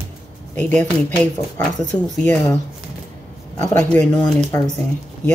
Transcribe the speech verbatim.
They definitely pay for prostitutes. Yeah. I feel like you're ignoring this person.